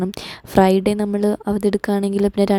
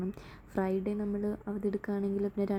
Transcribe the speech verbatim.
Friday നമ്മൾ അവധി എടുക്കുകയാണെങ്കിൽ പിന്നെ